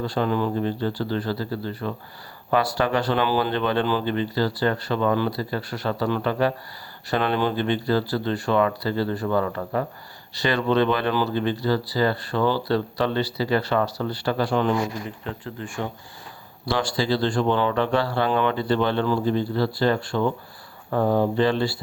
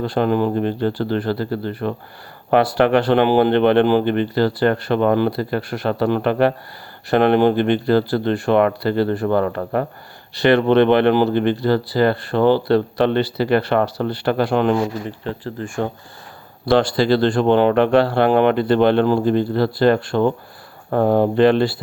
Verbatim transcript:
সোনালী মুরগি বিক্রি হচ্ছে দুইশো থেকে দুইশো পাঁচ টাকা। সুনামগঞ্জে ব্রয়লার মুরগি বিক্রি হচ্ছে একশো বাহান্ন থেকে একশো সাতান্ন টাকা। সোনালী মুরগি বিক্রি হচ্ছে দুইশো আট থেকে দুইশো বারো টাকা। শেরপুরে ব্রয়লার মুরগি বিক্রি হচ্ছে একশো তেতাল্লিশ থেকে একশো আটচল্লিশ টাকা। সোনালী মুরগি বিক্রি হচ্ছে দুইশো দশ থেকে দুইশো পনেরো টাকা। রাঙ্গামাটিতে ব্রয়লার মুরগি বিক্রি হচ্ছে একশো বিয়াল্লিশ